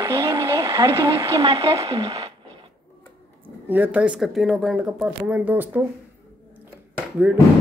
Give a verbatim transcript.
अकेले मिले हर जिनिस की मात्रा सीमित। ये था इसका तीनों बैंड का परफॉर्मेंस दोस्तों। वीडियो